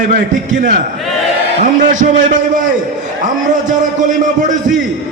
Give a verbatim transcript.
ভাই ঠিক কিনা? আমরা সবাই ভাই ভাই আমরা যারা কলিমা পড়েছি